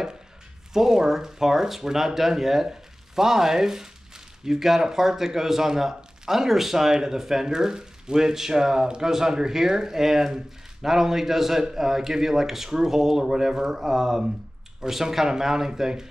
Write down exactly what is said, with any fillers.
four parts. We're not done yet. Five, you've got a part that goes on the underside of the fender, which uh, goes under here, and not only does it uh, give you like a screw hole or whatever, um, or some kind of mounting thing,